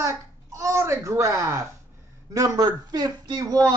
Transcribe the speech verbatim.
autograph, numbered fifty-one.